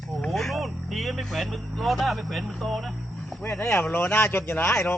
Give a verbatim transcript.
โอ้โหนู่นดีไม่แขวนมือโลหน้าไม่แขวนมือโตนะเว้ยนี่มันโลหน้าจนอยู่นะไอ้โล